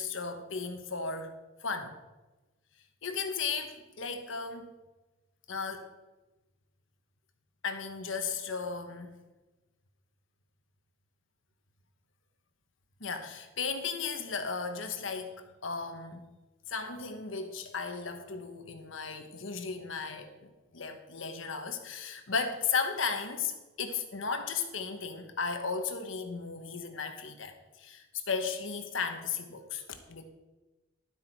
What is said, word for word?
just uh, paying for fun. You can say, like, um, uh, I mean, just, um, yeah, painting is uh, just like um, something which I love to do in my, usually in my le- leisure hours. But sometimes it's not just painting, I also read movies in my free time, especially fantasy books.